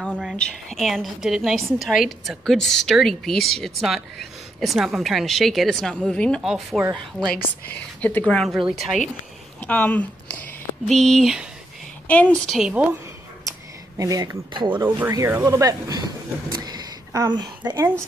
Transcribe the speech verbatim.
Allen wrench and did it nice and tight. It's a good sturdy piece. It's not, it's not, I'm trying to shake it. It's not moving. All four legs hit the ground really tight. Um, the end table, maybe I can pull it over here a little bit. Um, the end